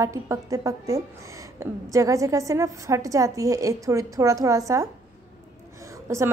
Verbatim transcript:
बाटी पकते पकते जगह जगह से ना फट जाती है एक थोड़ी थोड़ा थोड़ा सा, तो समझ